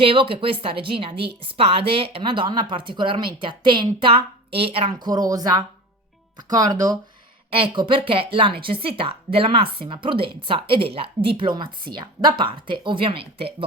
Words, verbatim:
Dicevo che questa regina di spade è una donna particolarmente attenta e rancorosa, d'accordo? Ecco perché la necessità della massima prudenza e della diplomazia, da parte ovviamente vostra.